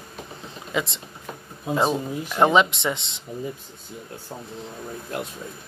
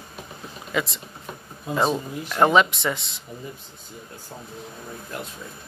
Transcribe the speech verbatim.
It's el ellipsis. Ellipsis, yeah, that sounds right. That's right.